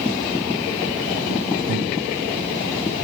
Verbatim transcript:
(no speech)